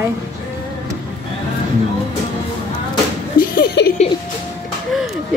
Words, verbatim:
Hmm.